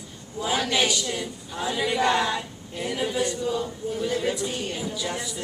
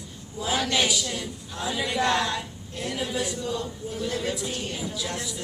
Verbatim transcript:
one nation, under God, indivisible, with liberty and justice.